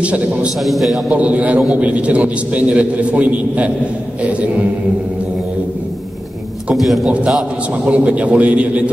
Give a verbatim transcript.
Succede quando salite a bordo di un aeromobile e vi chiedono di spegnere telefonini e eh, eh, eh, computer portatili, insomma qualunque diavoleria,